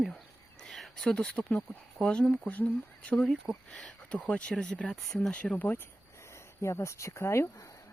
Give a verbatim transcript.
Все доступно кожному, кожному чоловіку, хто хоче розібратися в нашій роботі. Я вас чекаю.